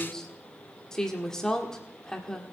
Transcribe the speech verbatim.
Season with salt, pepper,